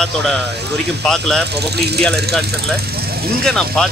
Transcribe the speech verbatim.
அதோட இது வரைக்கும் பார்க்கல, ப்ராபப்ளி இந்தியாவில் இருக்கான்னு தெரியல. இங்கே நான் பார்த்து